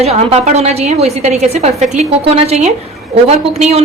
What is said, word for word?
जो आम पापड़ होना चाहिए वो इसी तरीके से परफेक्टली कुक होना चाहिए, ओवर कुक नहीं होना